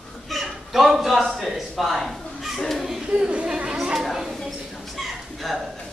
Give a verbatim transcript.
Don't dust it, it's fine.